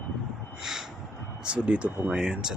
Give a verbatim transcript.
So dito po ngayon sa